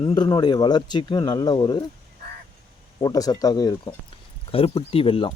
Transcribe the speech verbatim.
கன்றுனுடைய வளர்ச்சிக்கும் நல்ல ஒரு ஊட்டச்சத்தாக இருக்கும். கருப்பட்டி வெல்லம்